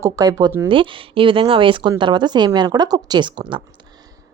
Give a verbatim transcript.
Cook అయిపోతుంది. ఈ విధంగా వేసుకున్న తర్వాత సేమియాను కూడా కుక్ చేసుకుందాం.